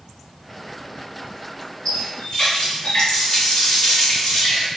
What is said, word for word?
(no speech)